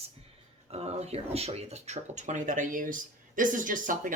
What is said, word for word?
Uh, here, I'll show you the triple twenty that I use. This is just something